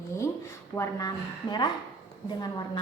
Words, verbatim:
Ini warna merah dengan warna